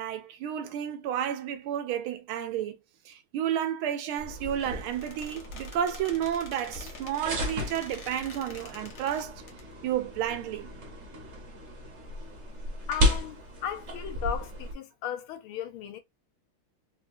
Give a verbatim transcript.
Like you'll think twice before getting angry. You learn patience, you learn empathy because you know that small creature depends on you and trusts you blindly. And I feel dogs teaches us the real meaning